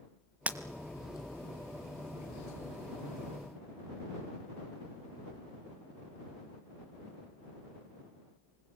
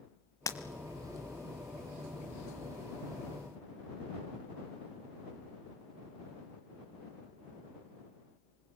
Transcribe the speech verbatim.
(no speech)